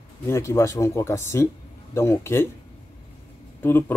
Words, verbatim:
Vem aqui embaixo, vamos colocar assim. Dá um ok. Tudo pronto.